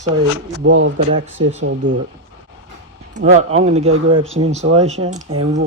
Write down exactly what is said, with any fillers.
So while I've got access, I'll do it. Alright, I'm going to go grab some insulation and we'll